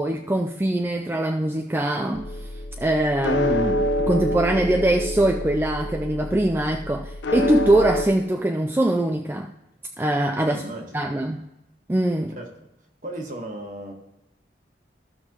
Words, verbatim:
il confine tra la musica eh, contemporanea di adesso e quella che veniva prima, ecco. E tuttora sento che non sono l'unica eh, ad Immagino. ascoltarla. Mm. Certo. Quali sono